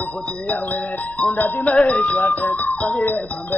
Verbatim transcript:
Put the away on the dimension,